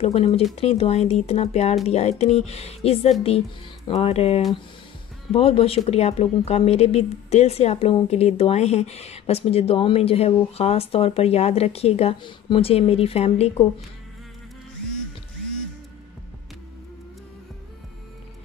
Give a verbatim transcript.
लोगों ने मुझे इतनी दुआएं दी, इतना प्यार दिया, इतनी इज़्ज़त दी, और बहुत बहुत शुक्रिया आप लोगों का। मेरे भी दिल से आप लोगों के लिए दुआएं हैं। बस मुझे दुआओं में जो है वो ख़ास तौर पर याद रखिएगा, मुझे, मेरी फैमिली को।